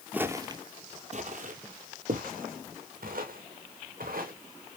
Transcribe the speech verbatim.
(no speech)